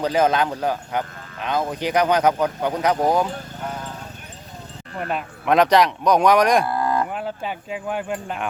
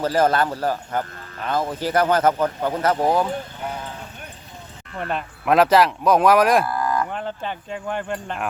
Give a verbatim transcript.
หมดแล้วลามหมดแล้วครับเอาโอเคครับห้อยครับขอบคุณครับผมมารับจ้างบอกว่ามาเลยมารับจ้างแกงไว้เพิ่นละ